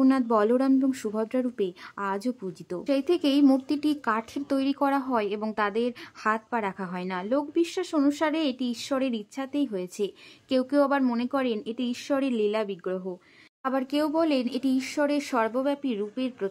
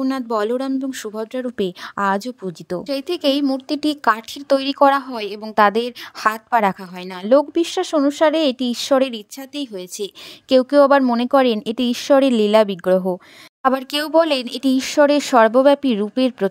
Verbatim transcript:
জগন্নাথ বলরাম এবং সুভদ্রা রূপে আজও পূজিত। সেই থেকেই মূর্তিটি কাঠের তৈরি করা হয় এবং তাদের হাত পা রাখা হয় না। লোক বিশ্বাস অনুসারে এটি ঈশ্বরের ইচ্ছাতেই হয়েছে। কেউ কেউ আবার মনে করেন এটি ঈশ্বরের লীলা বিগ্রহ, আবার কেউ বলেন এটি ঈশ্বরের সর্বব্যাপী রূপের